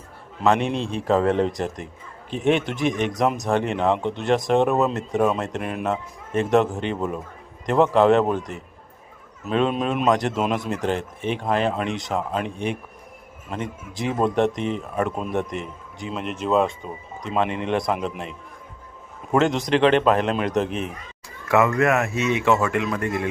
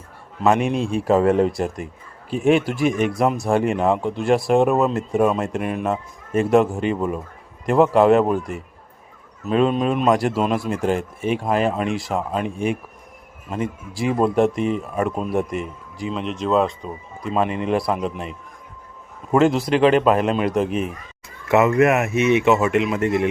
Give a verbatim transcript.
मानिनी ही काव्याला विचारते की ए तुझी एक्झाम झाली ना का तुझ्या सर्व मित्र मैत्रिणींना एकदा घरी बोलव. तेव्हा काव्या बोलते मिळून मिळून माझे दोनच मित्र आहेत, एक आहे अनिशा आणि एक आणि जी बोलतात ती अडकून जाते. जी म्हणजे जीवा असतो, ती मानिनीला सांगत नाही. पुढे दुसरीकडे पाहायला मिळतं की काव्या ही एका हॉटेलमध्ये गेलेली